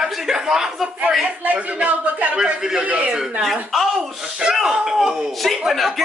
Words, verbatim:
Your mom's a freak. Let's let you know what kind of person he is now. Oh, shoot. Oh. She finna get